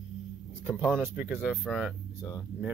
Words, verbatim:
Component speakers up front, so